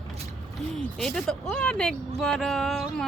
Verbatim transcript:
এটা তো অনেক বড়।